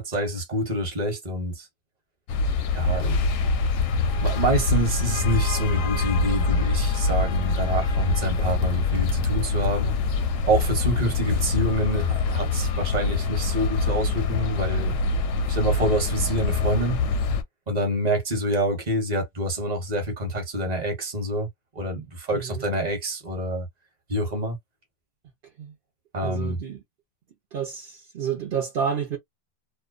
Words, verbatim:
sei es gut oder schlecht und ja, me meistens ist es nicht so 'ne gute Idee, würde ich sagen, danach noch mit seinem Partner so viel zu tun zu haben. Auch für zukünftige Beziehungen hat's wahrscheinlich nicht so gute Auswirkungen, weil stell dir mal vor, du hast jetzt wieder 'ne Freundin und dann merkt sie so, ja, okay, sie hat du hast immer noch sehr viel Kontakt zu deiner Ex und so oder du folgst noch Mhm. deiner Ex oder wie auch immer. Okay. Also, Ähm die dass also, dass da nicht wirk